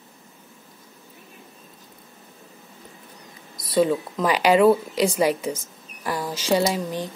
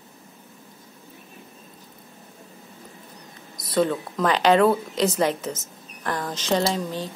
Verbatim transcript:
So look, my arrow is like this. Uh, shall I make